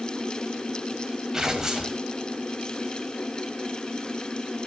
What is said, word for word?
(no speech)